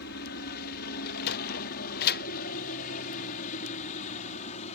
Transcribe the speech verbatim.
(no speech)